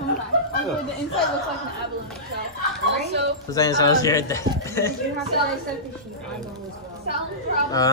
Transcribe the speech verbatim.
Also, the inside looks like an abalone shell. Right? Also, so you have to dissect the sheep eyeball as well. Uh,